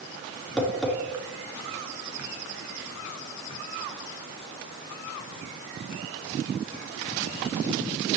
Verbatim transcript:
(no speech)